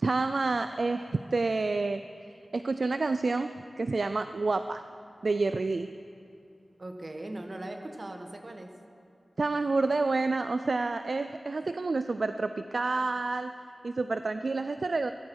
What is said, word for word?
Chama, este, escuché una canción que se llama Guapa, de Jerry D. Ok, no, no la había escuchado, no sé cuál es. Chama, es burda de buena, o sea, es, es así como que súper tropical y súper tranquila. Es este reggaetón